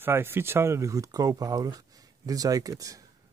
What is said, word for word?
Vijf fietshouder, de goedkope houder. Dit is eigenlijk het